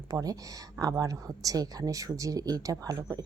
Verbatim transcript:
পরে আবার হচ্ছে এখানে সুজির এইটা ভালো করে